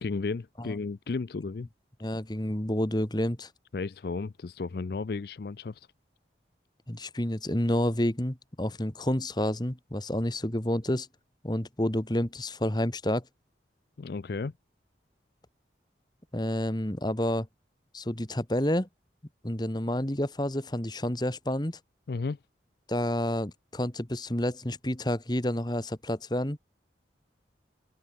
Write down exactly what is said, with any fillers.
Gegen wen? Ah, Gegen Glimt oder wie? ja, gegen Bodø Glimt. Echt, warum? Das ist doch eine norwegische Mannschaft. Ja, die spielen jetzt in Norwegen auf einem Kunstrasen, was auch nicht so gewohnt ist. Und Bodo Glimt ist voll heimstark. Okay. Ähm, aber so die Tabelle in der normalen Ligaphase fand ich schon sehr spannend. Mhm. Da konnte bis zum letzten Spieltag jeder noch erster Platz werden.